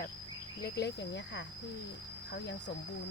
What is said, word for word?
แบบเล็กๆอย่างเงี้ยค่ะที่เขายังสมบูรณ์